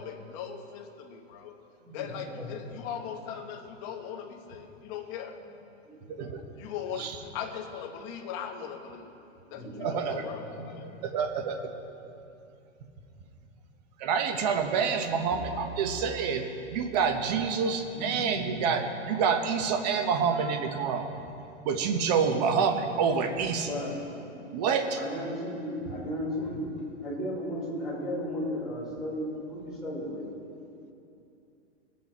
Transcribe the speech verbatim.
make no sense to me, bro. That like you almost telling us you don't want to be saved. You don't care. You gonna want to. I just want to believe what I want to believe. That's what you want to, bro. And I ain't trying to bash Muhammad. I'm just saying you got Jesus and you got you got Isa and Muhammad in the Quran, but you chose Muhammad over Isa. What? Have you ever went to, have you ever went to uh, study? Who you study with?